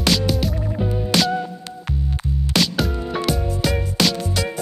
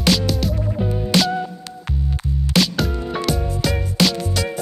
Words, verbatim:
(no speech)